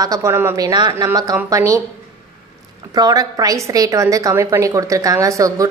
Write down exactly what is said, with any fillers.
பார்க்க போனோம் அப்படின்னா நம்ம கம்பெனி ப்ராடக்ட் ப்ரைஸ் ரேட் வந்து கம்மி பண்ணி கொடுத்துருக்காங்க. So good